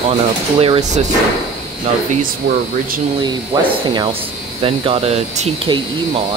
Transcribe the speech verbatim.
on a Polaris system. Now these were originally Westinghouse, then got a T K E mod.